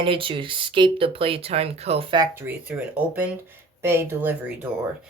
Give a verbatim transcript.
managed to escape the Playtime Co. factory through an open bay delivery door